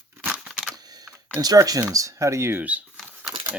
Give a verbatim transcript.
Instructions, how to use.